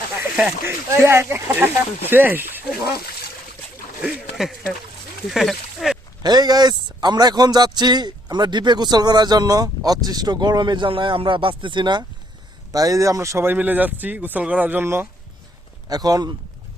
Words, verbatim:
Hey guys, আমরা এখন যাচ্ছি আমরা ডিপে গোসল করার জন্য। অতৃষ্ট গরমের জানায় আমরা বাঁচতেছি না, তাই আমরা সবাই মিলে যাচ্ছি গোসল করার জন্য। এখন